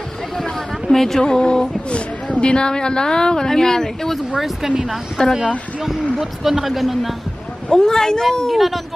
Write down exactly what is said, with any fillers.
Medyo di namin alam kung nangyari. I mean, it was worse kanina. Talaga? Yung boots ko nakaganon na. Oh nga, I know!